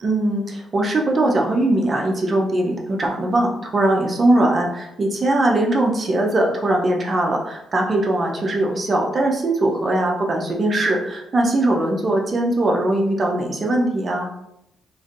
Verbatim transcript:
嗯，我试过豆角和玉米啊，一起种地里，它就长得旺，土壤也松软。以前啊，连种茄子，土壤变差了。搭配种啊，确实有效，但是新组合呀，不敢随便试。那新手轮作、间作容易遇到哪些问题啊？